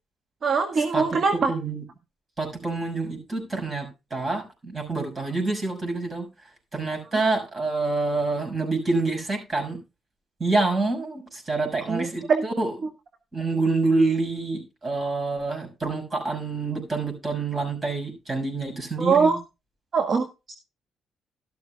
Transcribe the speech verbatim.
Oh, bingung Sepatu kenapa? pengunjung, sepatu pengunjung itu ternyata, ini aku baru tahu juga sih waktu dikasih tahu. Ternyata eh, ngebikin gesekan yang secara teknis Oh, itu menggunduli eh, permukaan beton-beton lantai candinya itu sendiri. oh, oh, oh.